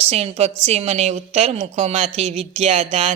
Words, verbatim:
દક્ષિણ પશ્ચિમ અને ઉત્તર મુખોમાંથી વિદ્યા દાન